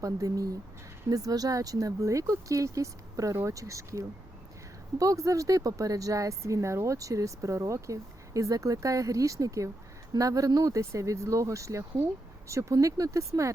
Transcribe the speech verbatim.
пандемії, незважаючи на велику кількість пророчих шкіл. Бог завжди попереджає свій народ через пророків і закликає грішників навернутися від злого шляху, щоб уникнути смерті.